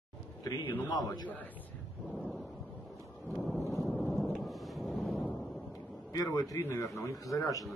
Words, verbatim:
Три, ну мало чего. Первые три, наверное, у них заряжены.